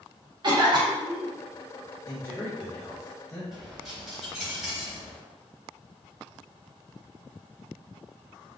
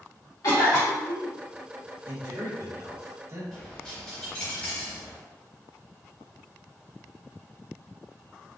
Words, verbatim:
In very good health, thank you.